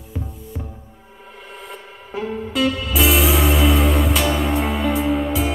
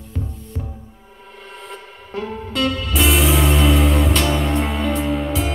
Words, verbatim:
(no speech)